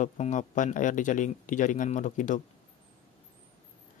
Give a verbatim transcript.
penguapan air di, jaring, di jaringan makhluk hidup.